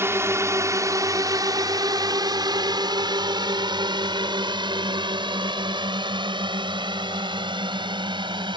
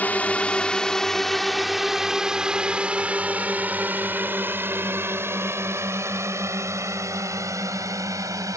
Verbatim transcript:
(no speech)